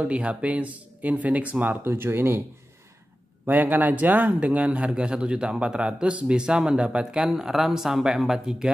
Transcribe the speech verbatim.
di H P Infinix Smart tujuh ini. Bayangkan aja dengan harga satu juta empat ratus ribu bisa mendapatkan RAM sampai empat giga